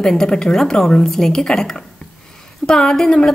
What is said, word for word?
ബന്ധപ്പെട്ടുള്ള പ്രോബ്ലംസിലേക്ക് കടക്കാം. അപ്പോൾ ആദ്യം നമ്മൾ